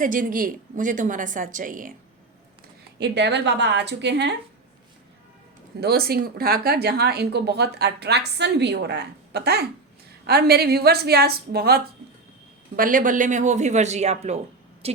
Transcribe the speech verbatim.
जिंदगी मुझे तुम्हारा साथ चाहिए। ये डेविल बाबा आ चुके हैं दो सिंह उठाकर, जहाँ इनको बहुत अट्रैक्शन भी हो रहा है, पता है। और मेरे व्यूवर्स भी आज बहुत बल्ले बल्ले में हो व्यूवर्स जी आप लोग।